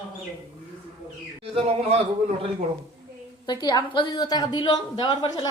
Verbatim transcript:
lottery করো তা কি আমি পঁচিশ হাজার টাকা দিল দেওয়ার পরে